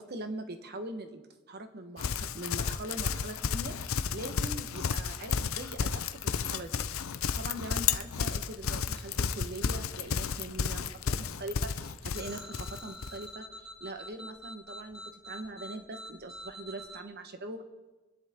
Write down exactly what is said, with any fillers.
لمّا بيتحول من بيتحرك من مرح من مرحلة لمرحلة تانية، لازم يبقى عارف إزاي يأدّبت في المرحلة دي. طبعًا زي ما أنتِ عارفة أنتِ دلوقتي دخلتِ الكلية هتلاقي ناس من ثقافات مختلفة، هتلاقي ناس ثقافتها مختلفة، لأ غير مثلًا طبعًا كنتِ بتتعاملي مع بنات بس، أنتِ أصبحتِ دلوقتي بتتعاملي مع شباب